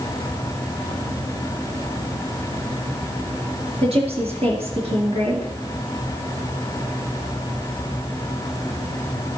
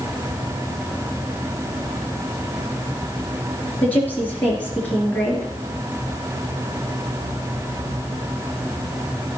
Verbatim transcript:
The gypsy's face became grave.